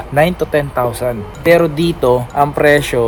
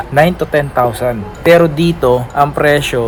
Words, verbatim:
nine to ten thousand. Pero dito, ang presyo